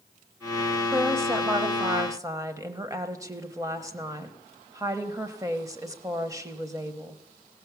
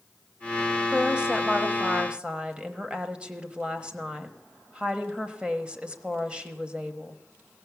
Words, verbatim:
Clara sat by the fireside in her attitude of last night, hiding her face as far as she was able.